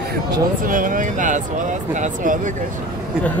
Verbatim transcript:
شما تو ببینید که نسواد هست نسواد بکشید